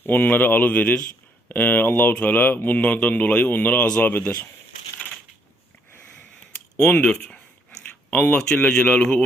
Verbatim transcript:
onları alıverir. Ee, Allahu Teala bunlardan dolayı onları azap eder. on dört. Allah Celle Celaluhu